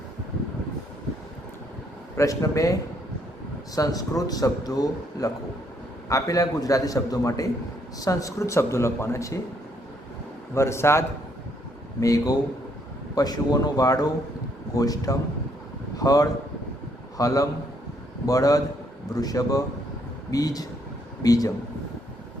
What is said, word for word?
પ્રશ્ન બે, સંસ્કૃત શબ્દો લખો. આપેલા ગુજરાતી શબ્દો માટે સંસ્કૃત શબ્દો લખવાના છે. વરસાદ, મેઘો, પશુઓનો વાડો, ગોષ્ઠમ, હળ, હલમ, બળદ, વૃષભ, બીજ, બીજમ.